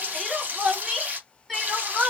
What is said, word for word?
They don't love me. They don't love me.